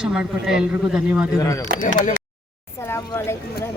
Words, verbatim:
ಮಾಡ್ಕೊಟ್ಟೆ ಎಲ್ರಿಗೂ ಧನ್ಯವಾದಗಳು.